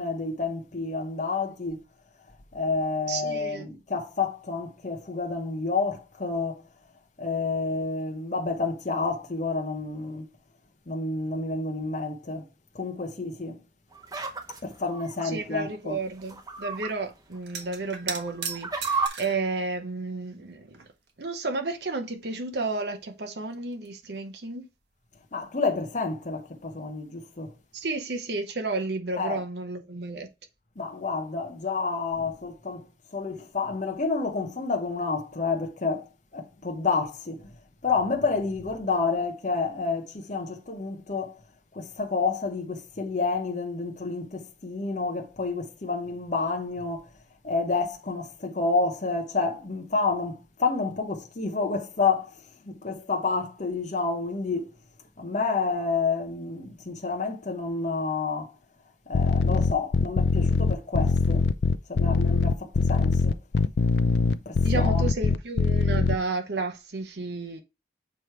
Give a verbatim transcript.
dei tempi andati, eh, sì. che ha fatto anche Fuga da New York, eh, vabbè tanti altri che ora non, non- non mi vengono in mente. Comunque sì, sì, per fare un Sì, me esempio, lo ecco. ricordo, davvero, mm, davvero bravo lui. Ehm, non so, ma perché non ti è piaciuto L'acchiappasogni di Stephen King? Ma tu l'hai presente l'Acchiappasogni, giusto? Sì, sì, sì, ce l'ho il libro, però Eh, non l'ho mai letto. ma guarda, già soltanto, solo il fatto, a meno che non lo confonda con un altro, eh, perché eh, può darsi, però a me pare di ricordare che eh, ci sia a un certo punto questa cosa di questi alieni de- dentro l'intestino, che poi questi vanno in bagno ed escono ste cose, cioè mh, fanno, fanno un poco schifo questa, questa parte, diciamo, quindi a me mh, sinceramente non, eh, non lo so, non mi è piaciuto per questo, cioè mi ha, mi ha- mi ha fatto senso. Diciamo tu Perciò sei più una da classici